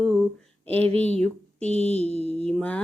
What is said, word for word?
એવી યુક્તિમાં